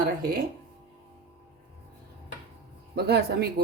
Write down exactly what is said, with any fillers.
आहे. बघा असा मी